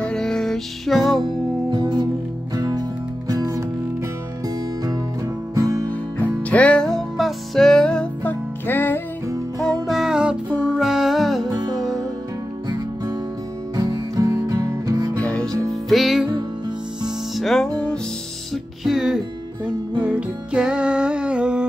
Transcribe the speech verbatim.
Show. I tell myself I can't hold out forever, as it feels so secure when we're together.